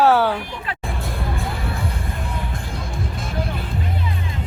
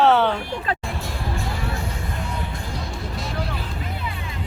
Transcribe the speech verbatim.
아.